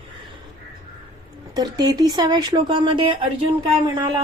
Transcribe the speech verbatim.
तर तेहतीसाव्या श्लोकामध्ये अर्जुन काय म्हणाला